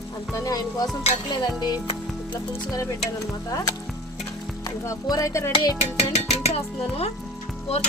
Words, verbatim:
అందుకని ఆయన కోసం తప్పలేదండి, ఇట్లా పులుసుగానే పెట్టాను అనమాట. ఇంకా కూర అయితే రెడీ అయిపోయింది ఫ్రెండ్స్, దించేస్తున్నాను. కూర